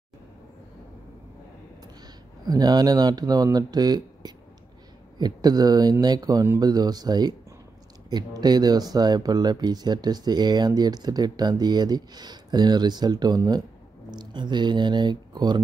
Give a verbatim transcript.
ഞാൻ നാട്ടിൽ നിന്ന് വന്നിട്ട് എട്ട് ഇന്നേക്ക് ഒൻപത് ദിവസമായി. എട്ട് ദിവസമായപ്പോഴുള്ള പി സി ആർ ടെസ്റ്റ് ഏഴാം തീയതി എടുത്തിട്ട് എട്ടാം തീയതി അതിന് റിസൾട്ട് വന്ന് അത് ഞാൻ ക്വാറ